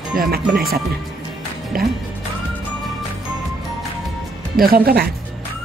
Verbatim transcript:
Rồi mặt bên này sạch nè. Đó. Được không các bạn?